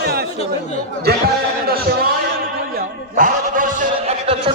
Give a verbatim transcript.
যেখানে একটা সময় ভারতবর্ষের একটা